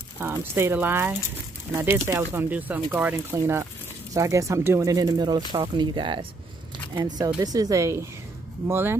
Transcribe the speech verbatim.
um, stayed alive. And I did say I was going to do some garden cleanup. So I guess I'm doing it in the middle of talking to you guys. And so this is a mullein.